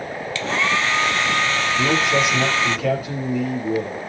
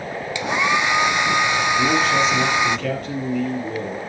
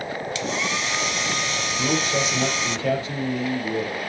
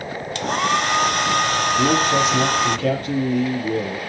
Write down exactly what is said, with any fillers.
Blue chestnut and Captain Lee Water.